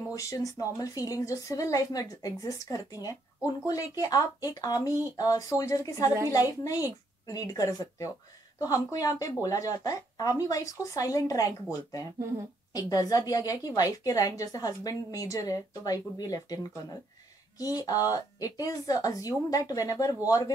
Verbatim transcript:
Emotions, normal feelings जो civil life में exist करती हैं, उनको लेके आप एक आर्मी सोल्जर के साथ exactly. अपनी लाइफ नहीं लीड कर सकते हो। तो हमको यहाँ पे बोला जाता है, आर्मी वाइफ्स को साइलेंट रैंक बोलते हैं। mm-hmm. एक दर्जा दिया गया कि वाइफ के रैंक, जैसे हस्बैंड मेजर है तो wife would be lieutenant colonel, कि it is assumed that whenever war